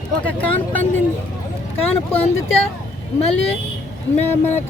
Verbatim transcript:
ఒక కాను పందింది. కాను పొందితే మళ్ళీ మన